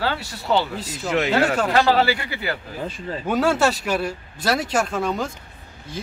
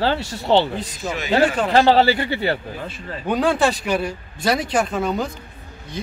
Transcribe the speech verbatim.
Adam işsiz qoldi. Yana kambag'allikka ketyapti. Shunday. Bundan tashqari bizning korxonamiz